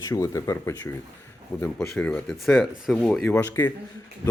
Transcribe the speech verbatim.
Чули, тепер почують. Будемо поширювати. Це село Івашки.